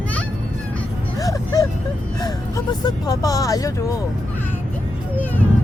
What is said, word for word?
한번 쓱 봐봐. 알려줘.